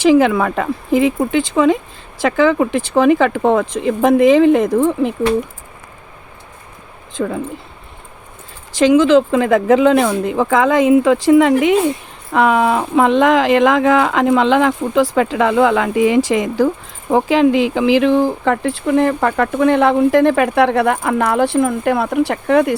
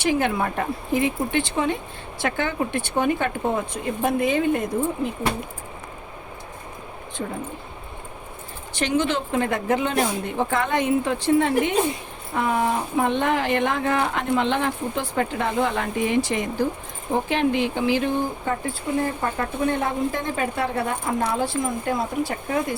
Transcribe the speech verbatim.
Matching అనమాట. ఇది కుట్టించుకొని చక్కగా కుట్టించుకొని కట్టుకోవచ్చు, ఇబ్బంది ఏమీ లేదు. మీకు చూడండి చెంగు దోపుకునే దగ్గరలోనే ఉంది. ఒకవేళ ఇంత వచ్చిందండి మళ్ళా ఎలాగా అని మళ్ళీ నాకు ఫొటోస్ పెట్టడాలు అలాంటివి ఏం చేయొద్దు. ఓకే అండి, ఇక మీరు కట్టించుకునే కట్టుకునేలాగా ఉంటేనే పెడతారు కదా అన్న ఆలోచన ఉంటే మాత్రం చక్కగా